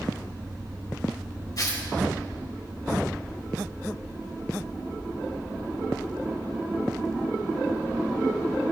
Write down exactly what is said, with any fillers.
(no speech)